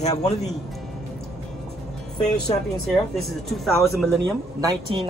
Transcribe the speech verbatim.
We have one of the famous champions here. This is a two thousand Millennium, nineteen